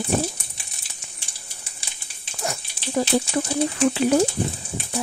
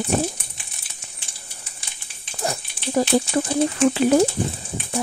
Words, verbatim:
তো একটুখানি ফুটলেই